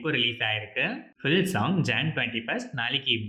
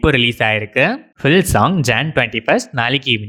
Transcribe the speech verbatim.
இப்போ ரிலீஸ் ஆயிருக்கு. Full song Jan twenty first நாளைக்கு ஈவினிங்